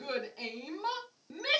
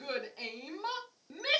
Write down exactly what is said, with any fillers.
Good aim. Miss.